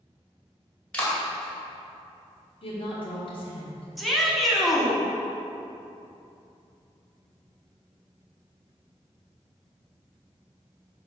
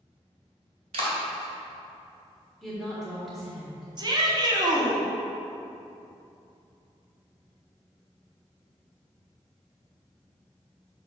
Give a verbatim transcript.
He had not dropped his hand. Damn you!